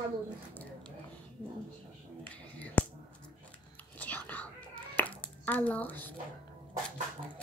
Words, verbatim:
Boden. Gianna. I lost.